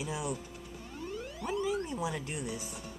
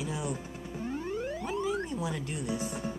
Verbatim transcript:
You know, one made me want to do this.